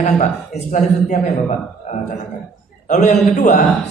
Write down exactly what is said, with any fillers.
Kan Pak, inspirasi seperti apa ya Bapak uh, tanamkan? Lalu yang kedua,